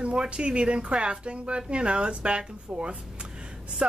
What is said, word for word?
more T V than crafting, but you know, it's back and forth. So